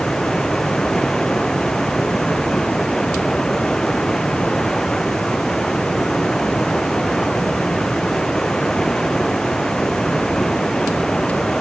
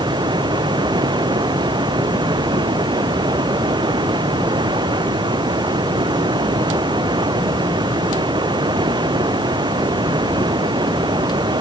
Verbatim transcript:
(no speech)